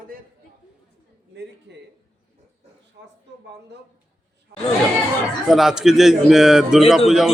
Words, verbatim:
আমাদের নিরিখে স্বাস্থ্য বান্ধব আজকে যে দুর্গাপূজা